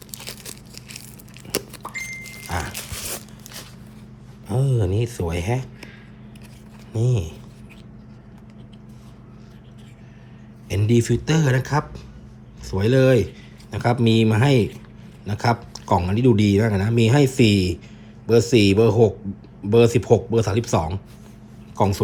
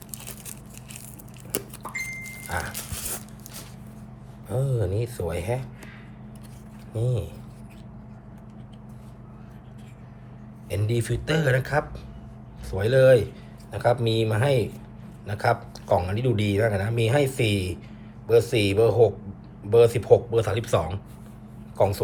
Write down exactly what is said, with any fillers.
เออนี่สวยแฮะนี่ เอ็น ดี filter นะครับสวยเลยนะครับมีมาให้นะครับกล่องอันนี้ดูดีมากนะมีให้สี่เบอร์สี่เบอร์หกเบอร์สิบหกเบอร์สามสิบสองกล่อง